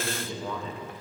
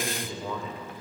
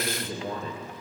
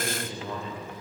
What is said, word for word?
demonic